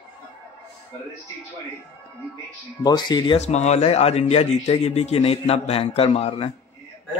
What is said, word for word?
बहुत सीरियस माहौल है। आज इंडिया जीतेगी भी कि नहीं, इतना भयंकर मार रहे हैं।